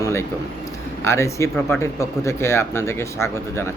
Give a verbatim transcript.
আসসালামু আলাইকুম। আর S K প্রপার্টির পক্ষ থেকে আপনাদেরকে স্বাগত জানাচ্ছি।